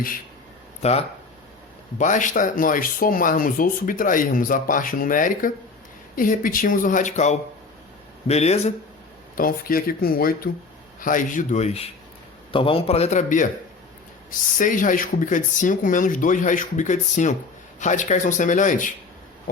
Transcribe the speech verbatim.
tá? Basta nós somarmos ou subtrairmos a parte numérica e repetirmos o radical. Beleza? Então, eu fiquei aqui com oito raiz de dois. Então, vamos para a letra B. seis raiz cúbica de cinco menos dois raiz cúbica de cinco. Radicais são semelhantes?